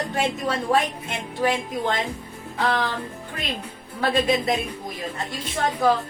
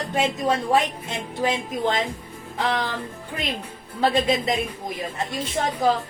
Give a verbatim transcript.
twenty-one white and twenty-one um, cream. Magaganda rin po yun. At yung shot ko,